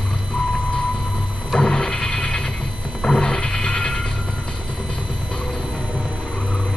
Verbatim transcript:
(no speech)